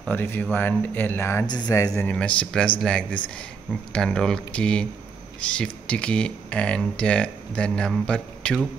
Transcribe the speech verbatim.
or if you want a large size, then you must press like this control key, shift key and uh, the number two